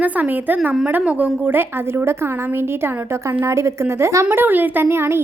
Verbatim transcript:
എന്ന സമയത്ത് നമ്മുടെ മുഖം കൂടെ അതിലൂടെ കാണാൻ വേണ്ടിയിട്ടാണ് കേട്ടോ കണ്ണാടി വെക്കുന്നത്. നമ്മുടെ ഉള്ളിൽ തന്നെയാണ്